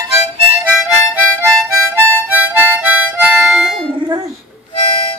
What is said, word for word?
(no speech)